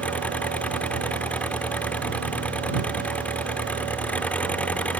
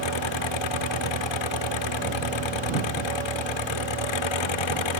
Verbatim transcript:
(no speech)